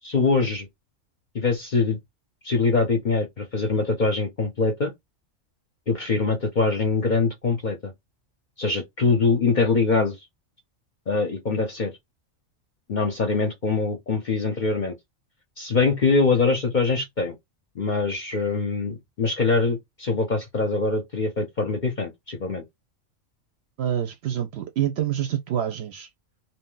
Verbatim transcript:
se hoje tivesse possibilidade e dinheiro para fazer uma tatuagem completa, eu prefiro uma tatuagem grande completa. Ou seja, tudo interligado, ah, e como deve ser. Não necessariamente como, como fiz anteriormente. Se bem que eu adoro as tatuagens que tenho. Mas, hum, mas se calhar, se eu voltasse atrás agora, teria feito de forma diferente, possivelmente. Mas, por exemplo, e em termos das tatuagens?